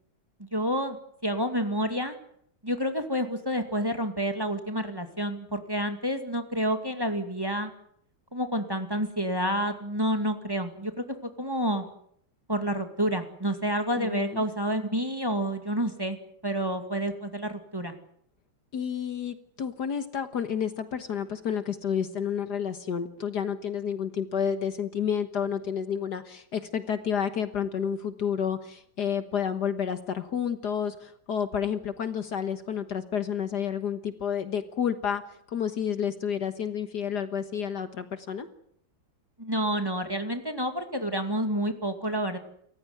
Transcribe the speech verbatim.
Yo, si hago memoria, yo creo que fue justo después de romper la última relación, porque antes no creo que la vivía como con tanta ansiedad, no, no creo. Yo creo que fue como por la ruptura, no sé, algo ha de haber Ujú. causado en mí o yo no sé, pero fue después de la ruptura. Y tú con esta, con, en esta persona, pues con la que estuviste en una relación, tú ya no tienes ningún tipo de, de sentimiento, no tienes ninguna expectativa de que de pronto en un futuro eh, puedan volver a estar juntos, o por ejemplo cuando sales con otras personas hay algún tipo de, de culpa, como si le estuviera siendo infiel o algo así a la otra persona. No, no, realmente no, porque duramos muy poco, la verdad.